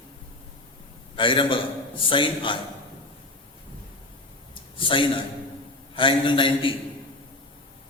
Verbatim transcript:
diagram बघा, sign I, sign I हा angle ninety,